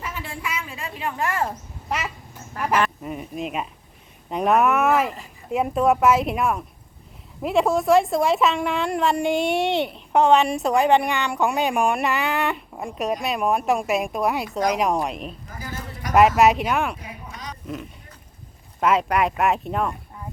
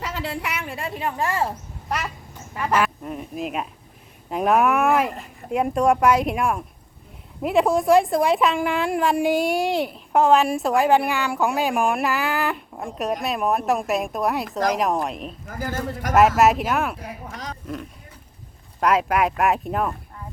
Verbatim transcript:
ถ้ากันเดินทางเลยเด้อพี่น้องเด้อไปนี่กะนางน้อยเตรียมตัวไปพี่น้องมีแต่ผู้สวยๆทางนั้นวันนี้เพราะวันสวยวันงามของแม่หมอนนะวันเกิดแม่หมอนต้องแต่งตัวให้สวยหน่อยไปไปพี่น้องไปไปไปพี่น้อง